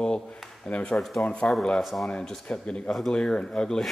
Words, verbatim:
And then we started throwing fiberglass on it and it just kept getting uglier and uglier